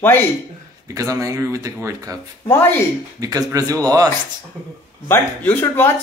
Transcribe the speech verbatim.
Why? Because I'm angry with the World Cup. Why? Because Brazil lost. But you should watch.